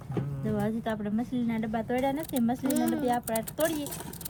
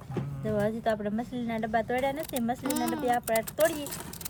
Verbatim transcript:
તો હજી તો આપણે મછલીના ડબ્બા તોડ્યા નથી, મછલીના ડબ્બા આપણે તોડીએ